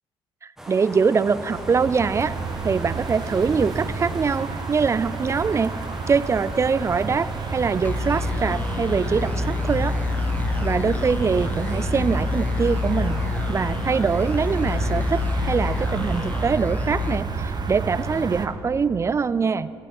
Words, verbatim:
Để giữ động lực học lâu dài á, thì bạn có thể thử nhiều cách khác nhau như là học nhóm nè, chơi trò chơi gọi đáp hay là dùng flashcard thay vì chỉ đọc sách thôi đó. Và đôi khi thì bạn hãy xem lại cái mục tiêu của mình và thay đổi nếu như mà sở thích hay là cái tình hình thực tế đổi khác nè, để cảm thấy là việc học có ý nghĩa hơn nha.